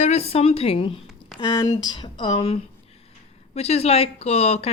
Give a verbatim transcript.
There is something and um, which is like uh, kind